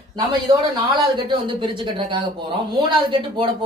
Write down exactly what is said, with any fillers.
நம்ம இதோட நாலாவது கட்டு வந்து பிரிச்சு கட்டுறதுக்காக போறோம். மூணாவது கட்டு போட